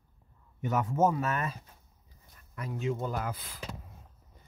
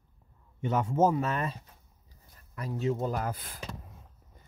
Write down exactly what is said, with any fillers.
You'll have one there, and you will have